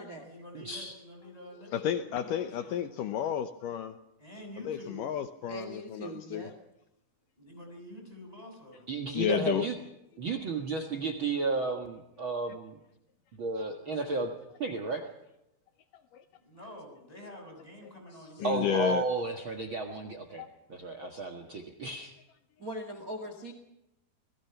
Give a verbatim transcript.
I think I think I think tomorrow's prime. And I think tomorrow's prime, if I'm not mistaken. You're gonna need YouTube also. You, you yeah, gotta have YouTube just to get the um um the N F L ticket, right? No, they have a game coming on. Oh, yeah. oh, that's right. They got one game. Okay, that's right. Outside of the ticket. One of them overseas.